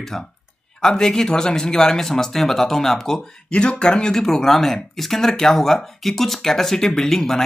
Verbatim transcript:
था। अब देखिए थोड़ा सा मिशन के बारे में समझते हैं, बताता हूं मैं आपको। ये जो कर्मयोगी प्रोग्राम है इसके अंदर क्या होगा कि कुछ कैपेसिटी बिल्डिंग बनाई